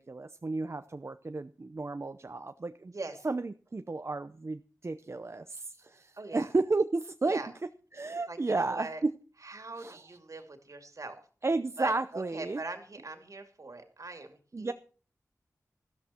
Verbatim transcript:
ridiculous when you have to work at a normal job. Like, yes. some of these people are ridiculous. Oh, yeah. It's like, yeah. Like, yeah. You know what? How do you live with yourself? But okay, Exactly. but I'm here. I'm here for it. I am Yeah. here